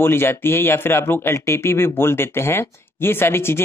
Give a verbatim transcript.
बोली जाती है या फिर आप लोग एल टी पी भी बोल देते हैं। ये सारी चीजें